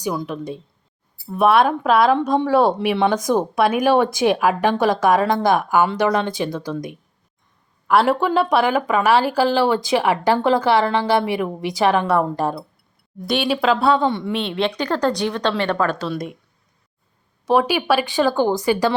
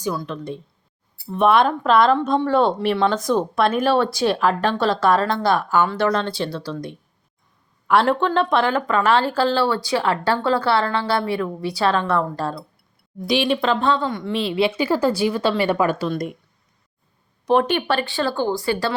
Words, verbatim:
ఉంటుంది. వారం ప్రారంభంలో మీ మనసు పనిలో వచ్చే అడ్డంకుల కారణంగా ఆందోళన చెందుతుంది. అనుకున్న పనుల ప్రణాళికల్లో వచ్చే అడ్డంకుల కారణంగా మీరు విచారంగా ఉంటారు. దీని ప్రభావం మీ వ్యక్తిగత జీవితం మీద పడుతుంది. పోటీ పరీక్షలకు సిద్ధం